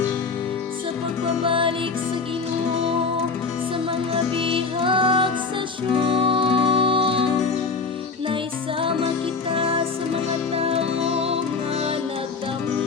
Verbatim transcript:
sa pagbabalik sa Ginoo sa mga bihag sa Sion. Naisama kita sa mga tao